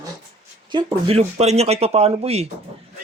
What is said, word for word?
Siyempre, bilog pa rin niya kahit pa paano, boy.